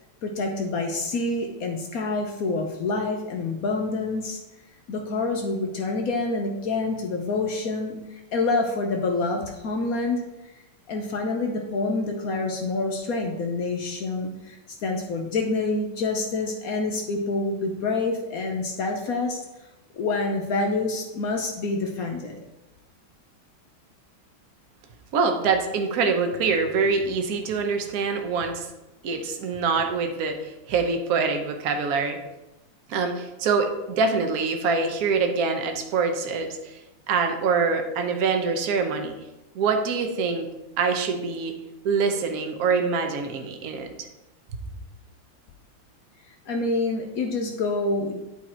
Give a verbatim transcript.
Protected by sea and sky full of life and abundance, the chorus will return again and again to devotion and love for the beloved homeland. And finally, the poem declares moral strength. The nation stands for dignity, justice, and its people will be brave and steadfast when values must be defended. Well, that's incredibly clear, very easy to understand once it's not with the heavy poetic vocabulary. Um, so definitely, if I hear it again at sports as an, or an event or ceremony, what do you think I should be listening or imagining in it? I mean, you just go